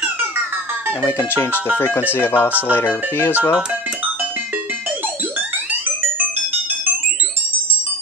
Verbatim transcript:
And we can change the frequency of oscillator B as well.